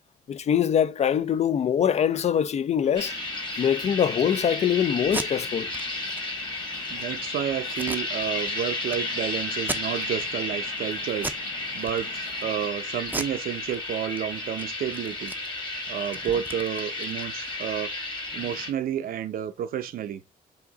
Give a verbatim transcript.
which means they're trying to do more ends of achieving less, making the whole cycle even more stressful. That's why I feel uh, work-life balance is not just a lifestyle choice, but uh, something essential for long-term stability, uh, both uh, emo- uh, emotionally and uh, professionally.